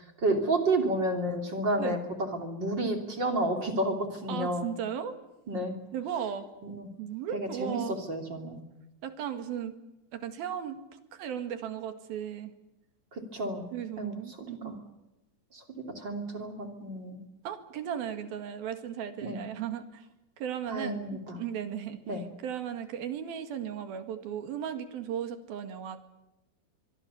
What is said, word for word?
그 포디 보면은 중간에 네. 보다가 막 물이 튀어나오기도 아 하거든요. 진짜요? 네. 대박. 음, 물? 되게 와. 재밌었어요, 저는. 약간 무슨 약간 체험 파크 이런 데 간 것 같이 되게 그쵸. 아이고, 좋은데. 소리가, 소리가 잘못 들어갔니. 어? 괜찮아요, 괜찮아요. 말씀 잘 들려요. 네, 그러면은 다행입니다. 음, 네네. 네. 그러면은 그 애니메이션 영화 말고도 음악이 좀 좋으셨던 영화